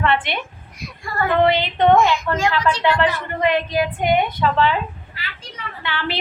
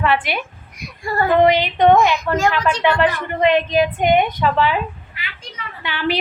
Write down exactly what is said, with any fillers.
বাজে তো এই তো এখন খাবার দাবার শুরু হয়ে গিয়েছে সবার। আমি